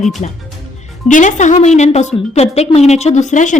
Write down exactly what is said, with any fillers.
गेल्या सहा महिन्यांपासून प्रत्येक महिन्याच्या दुसऱ्या